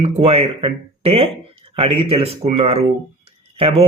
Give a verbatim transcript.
Enquire అంటే అడిగి తెలుసుకున్నారు. అబౌట్